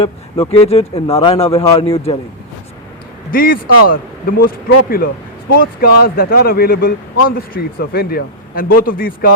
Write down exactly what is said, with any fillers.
located in Narayana Vihar, New Delhi. These are the most popular sports cars that are available on the streets of India, and both of these cars